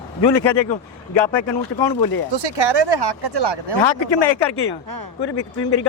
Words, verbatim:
ਜੋ ਲਿਖਿਆ ਜੇ ਗਾਪੇ ਕਾਨੂੰਨ ਚ ਕੌਣ ਬੋਲਿਆ? ਤੁਸੀਂ ਖਹਿਰੇ ਦੇ ਹੱਕ ਚ ਲੱਗਦੇ ਹੋ। ਹੱਕ ਚ ਮੈਂ ਕਰਕੇ ਆ ਕੋਈ ਵੀ ਤੁਸੀਂ ਮੇਰੀ